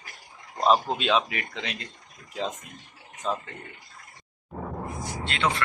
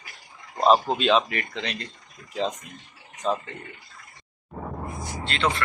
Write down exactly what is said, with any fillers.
तो आपको भी अपडेट करेंगे तो क्या सीन, साथ रहिए जी। तो